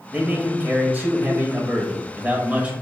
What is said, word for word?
They may carry too heavy a burden without much